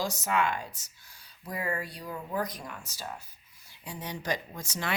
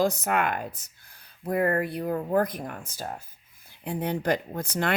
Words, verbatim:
both sides where you were working on stuff. And then, but what's nice